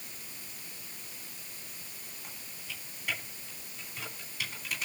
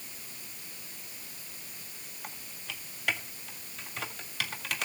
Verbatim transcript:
(no speech)